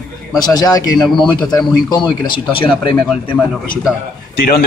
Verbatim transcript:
Más allá que en algún momento estaremos incómodos y que la situación apremia con el tema de los resultados. Tirón de